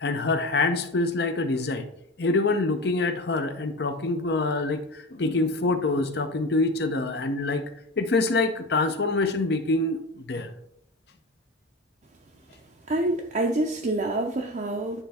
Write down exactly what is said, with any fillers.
and her hands feels like a design. Everyone looking at her and talking, uh, like taking photos, talking to each other, and like it feels like transformation being there. And I just love how